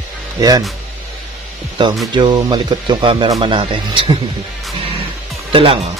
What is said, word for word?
Ayan. Ito, medyo malikot yung cameraman natin. Ito lang, oh.